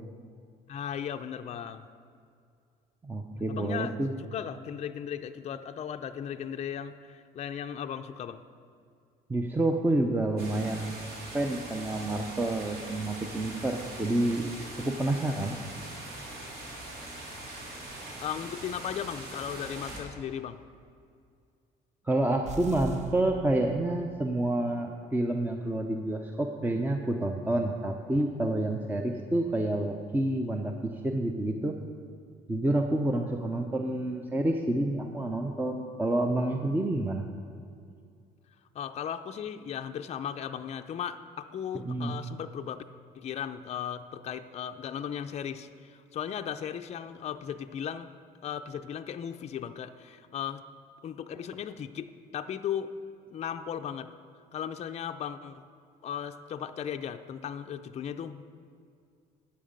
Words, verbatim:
Ah iya bener bang. Oke, Abangnya boleh tuh. suka kah genre-genre kayak gitu atau ada genre-genre yang lain yang abang suka bang? Justru aku juga lumayan fan sama Marvel Cinematic Universe, jadi cukup penasaran. Ah, ngikutin apa aja bang kalau dari Marvel sendiri bang? Kalau aku Marvel kayaknya semua film yang keluar di bioskop kayaknya aku tonton, tapi kalau yang series tuh kayak Loki, WandaVision gitu-gitu, jujur aku kurang suka nonton series, jadi aku nggak nonton. Kalau abangnya sendiri gimana? Eh, kalau aku sih ya hampir sama kayak abangnya. Cuma aku eh, Hmm. sempat berubah pikiran eh, terkait eh, nggak nonton yang series. Soalnya ada series yang eh, bisa dibilang eh, bisa dibilang kayak movie sih bang. Kayak, eh, untuk episodenya itu dikit, tapi itu nampol banget. Kalau misalnya bang eh, coba cari aja tentang eh, judulnya itu